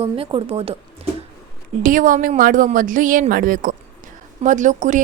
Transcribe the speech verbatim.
ಒಮ್ಮೆ ಕೊಡ್ಬೋದು. ಡಿವಾರ್ಮಿಂಗ್ ಮಾಡುವ ಮೊದಲು ಏನು ಮಾಡಬೇಕು? ಮೊದಲು ಕುರಿ